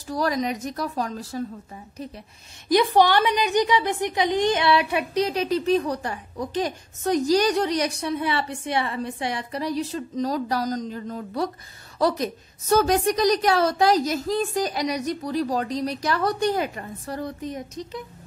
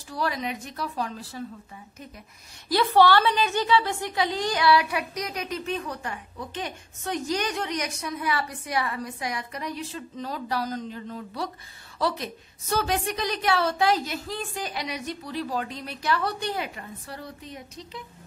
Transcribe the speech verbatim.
To और energy का formation होता है, ठीक है। ये फॉर्म एनर्जी का बेसिकली थर्टी एट एटीपी होता है, ओके। सो ये जो रिएक्शन है आप इसे हमेशा याद करना, you should note down on your notebook, okay. So basically क्या होता है, यहीं से एनर्जी पूरी बॉडी में क्या होती है, ट्रांसफर होती है, ठीक है।